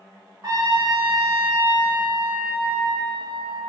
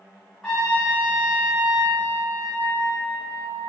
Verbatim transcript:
(no speech)